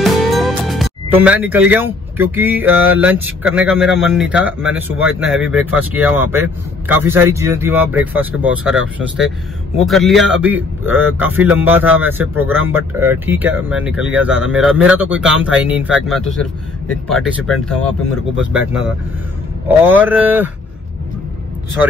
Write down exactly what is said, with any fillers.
तो मैं निकल गया हूँ क्योंकि लंच करने का मेरा मन नहीं था। मैंने सुबह इतना हैवी ब्रेकफास्ट किया, वहाँ पे काफी सारी चीजें थी, वहाँ ब्रेकफास्ट के बहुत सारे ऑप्शंस थे, वो कर लिया। अभी आ, काफी लंबा था वैसे प्रोग्राम, बट ठीक है, मैं निकल गया। ज्यादा मेरा मेरा तो कोई काम था ही नहीं, इनफैक्ट मैं तो सिर्फ एक पार्टिसिपेंट था वहाँ पे, मेरे को बस बैठना था। और सॉरी